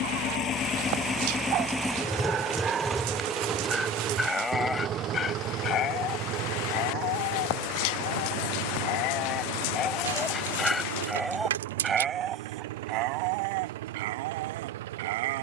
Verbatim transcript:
(no speech)